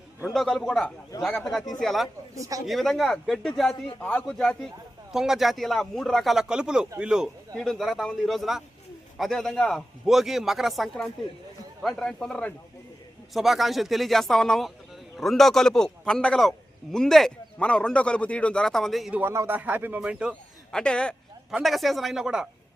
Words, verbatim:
రెండో కలుపు కూడా జాగ్రత్తగా తీసేయాలా. ఈ విధంగా గడ్డి జాతి, ఆకు జాతి, తొంగ జాతి ఇలా మూడు రకాల కలుపులు వీళ్ళు తీయడం జరుగుతా ఉంది ఈ రోజున. అదేవిధంగా భోగి, మకర సంక్రాంతి రండి రండి తొందర రండి శుభాకాంక్షలు తెలియజేస్తా ఉన్నాము. రెండో కలుపు పండగలో ముందే మనం రెండో కలుపు తీయడం జరుగుతా ఉంది. ఇది one of the happy moment. అంటే పండగ సీజన్ అయినా కూడా